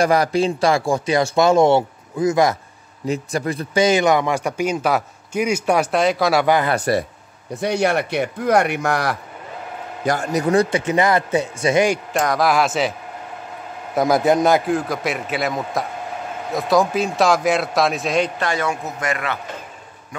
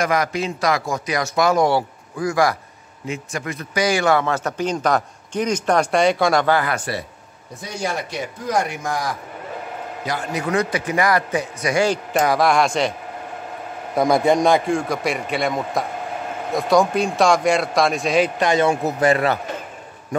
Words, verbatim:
pintaa kohti, ja jos valo on hyvä, niin sä pystyt peilaamaan sitä pintaa, kiristää sitä ekana vähän se, ja sen jälkeen pyörimään, ja niin kuin nytkin näette, se heittää vähän se, tämä en tiedä näkyykö perkele, mutta jos tuohon pintaan vertaa, niin se heittää jonkun verran.